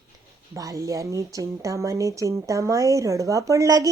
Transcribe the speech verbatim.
ભાલ્યાની ચિંતામાં ને ચિંતામાં એ રડવા પણ લાગી